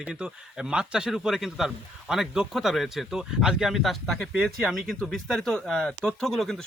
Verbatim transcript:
কিন্তু মাছ চাষের উপরে কিন্তু তার অনেক দক্ষতা রয়েছে। তো আজকে আমি তাকে পেয়েছি, আমি কিন্তু বিস্তারিত তথ্যগুলো কিন্তু